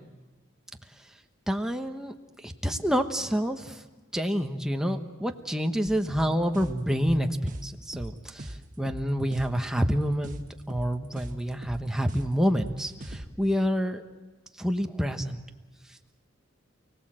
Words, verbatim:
Time, it does not self change, you know. What changes is how our brain experiences. So, when we have a happy moment or when we are having happy moments, we are fully present.